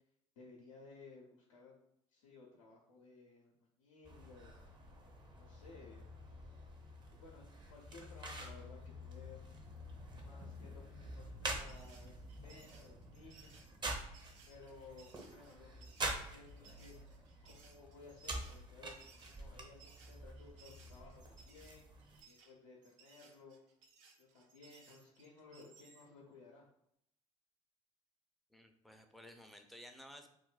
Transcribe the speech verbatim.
debería de buscar, qué sé yo, trabajo de albañil o no sé, bueno, cualquier trabajo, la verdad, que te dé más que lo mínimo para la existencia de los niños, pero bueno, lo que sí tengo que decir, ¿cómo voy a hacer? Porque a veces, no, ella tendrá que buscar un trabajo también, y después de tenerlo, yo también, entonces, ¿quién nos lo, quién nos lo cuidará? Mm, pues por el momento ya nada más